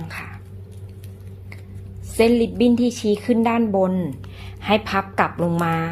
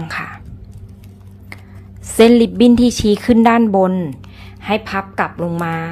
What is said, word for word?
ค่ะเส้นริบบิ้นที่ชี้ขึ้นด้านบนให้พับกลับลงมา